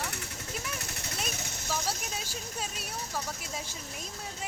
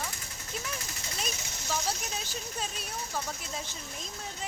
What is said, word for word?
कि मैं लाइक बाबा के दर्शन कर रही हूँ, बाबा के दर्शन नहीं मिल रहे।